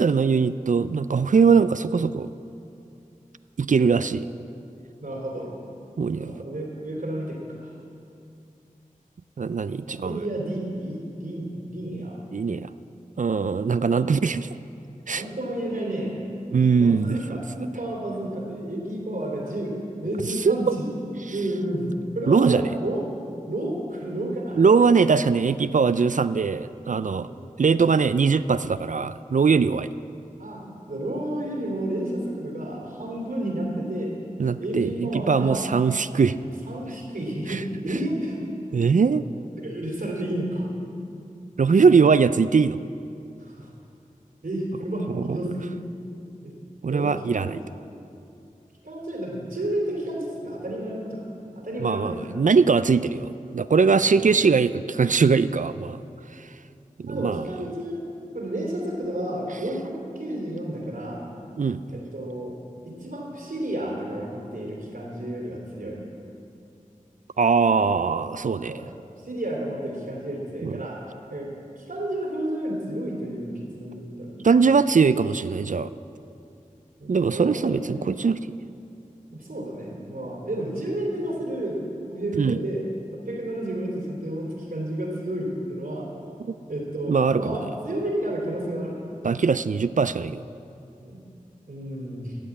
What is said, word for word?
タルのユニット、なんか冬はなんかそこそこいけるらしい。なるほど。もういや、まあ、上、上から見ていくか。な、何一番上。コリア・ディ、ディ、ディニア。いいねや。うん、なんかなんとも言えない。なんとも言えないね。うまさーん。か、スーパーバズーカで エーピー パワーがじゅう、レンジさんじゅう。うん。これは、ローじゃね？ロー、ロー、ローかな。ローはね、確かね、エーピー パワーじゅうさんで、あの、レートがね、にじゅっ発だから、ローより弱い。あ、ローよりも連射速度が半分になってて、なって、エーピー パ エーピー パワーもワーがさん低い。さん低い。えー、え許されていいのか。ローより弱いやついていいの？え、うわ、ひどすぎる。俺はいらないと。機関銃だって、中連で機関銃つく当たり前なんじゃん。当たりまあまあまあ、前なんじゃん。何かはついてるよ。だからこれが シーキューシー がいいか、機関銃がいいかは、まあ、まあ、多分機関銃、これ連射速度はごひゃくきゅうじゅうよんだから、うん。えっと、一番不シリアと思っている機関銃よりは強い。ああ、そうね。シリアが持ってる機関銃より強いから、え機関銃の標準より強いという結論だった機関銃は強いかもしれない、じゃあ。でもそれさ、別にこいつじゃなくていいね。そうだね。まあ、でもじゅうねんで出せる兵うん。器ではっぴゃくななじゅうご発射程を持つ機関銃が強いっていうのは、えっと、まあ、あるかもね。まあ、強めになる可能性がある。アキラシにじゅっパーセントしかないよ。